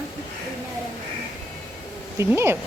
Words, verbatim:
പിന്നെ